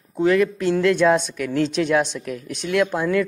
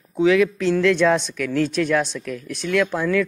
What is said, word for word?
कुएं के पिंदे जा सके, नीचे जा सके, इसलिए पानी